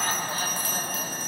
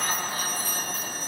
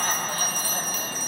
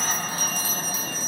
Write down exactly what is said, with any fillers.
(no speech)